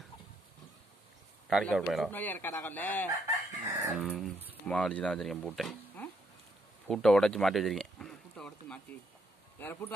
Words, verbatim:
காரிக்கா பையன் ம் மாடிச்சு தான் வச்சிருக்கேன் பூட்டை பூட்டை உடச்சி மாட்டி வச்சிருக்கேன் பூட்டை உடச்சி மாட்டி வேற பூட்டை